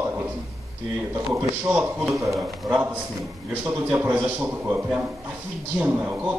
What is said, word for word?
Ты такой пришел откуда-то радостный, или что-то у тебя произошло такое прям офигенное, у кого-то